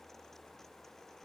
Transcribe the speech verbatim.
(no speech)